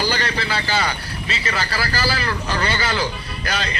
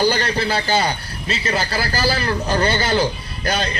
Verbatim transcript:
చల్లగా అయిపోయినాక మీకు రకరకాల రోగాలు